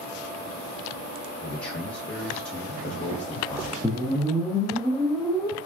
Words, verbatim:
The transfers to as well as the